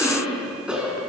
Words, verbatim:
(no speech)